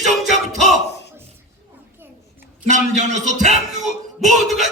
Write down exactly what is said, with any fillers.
정자부터 남녀노소 대한민국 모두가